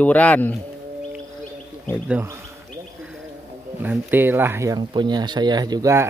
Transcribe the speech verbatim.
Sayuran itu nantilah yang punya saya juga.